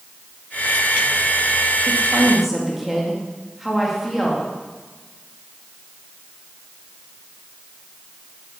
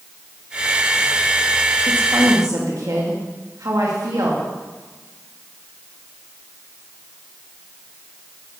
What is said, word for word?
"It's funny," said the kid, "how I feel.